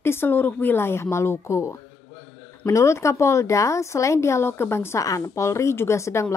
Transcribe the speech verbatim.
di seluruh wilayah Maluku. Menurut Kapolda, selain dialog kebangsaan, Polri juga sedang